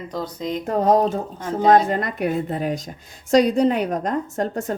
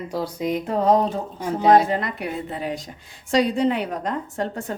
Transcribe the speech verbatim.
ತೋರಿಸಿ ಹೌದು ಸುಮಾರು ಜನ ಕೇಳಿದ್ದಾರೆ ಆಯಿಷಾ. ಸೊ ಇದನ್ನು ಇವಾಗ ಸ್ವಲ್ಪ ಸ್ವಲ್ಪ